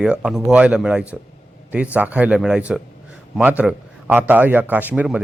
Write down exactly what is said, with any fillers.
अनुभवायला मिळायचं, ते चाखायला मिळायचं. मात्र आता या काश्मीरमध्ये